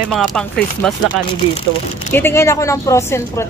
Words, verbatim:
May mga pang Christmas na kami dito. Titingin ako ng frozen fruit